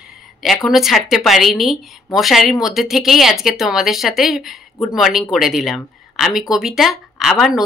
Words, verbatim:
এখনো ছাড়তে পারিনি, মশারির মধ্যে থেকেই আজকে তোমাদের সাথে গুড মর্নিং করে দিলাম। আমি কবিতা, আবার